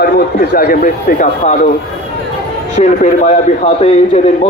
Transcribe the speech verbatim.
তার মধ্যে জাগে মৃত্তিকা ভারত, শিল্পের মায়াবী হাতে যেদিন